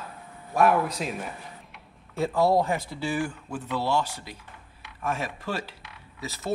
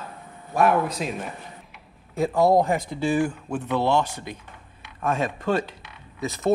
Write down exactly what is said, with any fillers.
Why are we seeing that? It all has to do with velocity. I have put this